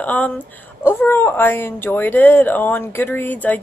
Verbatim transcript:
Um, overall, I enjoyed it. On Goodreads, I